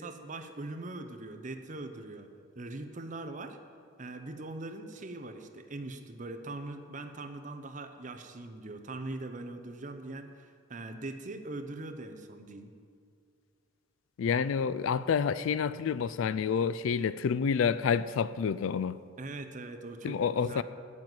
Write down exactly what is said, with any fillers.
esas baş ölümü öldürüyor, Death'i öldürüyor. Reaper'lar var. Ee, bir de onların şeyi var işte en üstü böyle Tanrı, ben Tanrı'dan daha yaşlıyım diyor. Tanrı'yı da ben öldüreceğim diyen e, Death'i öldürüyordu en son Dean. Yani o, hatta şeyini hatırlıyorum o sahneyi. O şeyle tırmıyla kalp saplıyordu ona. Evet evet o Değil mi? O, çok o güzel.